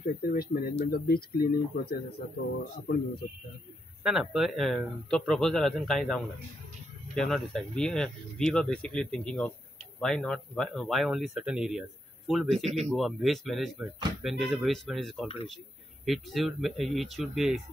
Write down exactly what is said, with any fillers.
Fracture waste management जो बीच cleaning process आसा तो आपण घेवंक सोदता? ना ना पळय तो प्रपोजल अजून कांय जावंक ना. We have not decide. We we were basically thinking of why not why, why only certain areas. Full basically go up waste management. When there's a waste management corporation, it should it should be